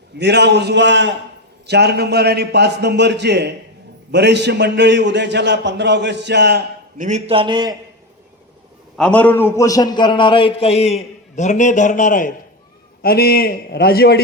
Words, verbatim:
नीरा उजवा चार नंबर आणि पाच नंबरचे बरेचसे मंडळी उद्याच्याला पंधरा ऑगस्टच्या निमित्ताने आमरण उपोषण करणार आहेत, काही धरणे धरणार आहेत आणि राजेवाडी